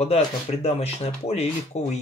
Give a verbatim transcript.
попадают на придамочное поле и легко выигрывают.